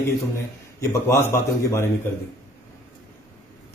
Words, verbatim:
कि तुमने ये बकवास बातें उनके बारे में कर दी।